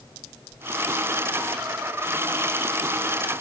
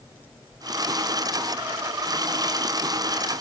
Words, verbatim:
(no speech)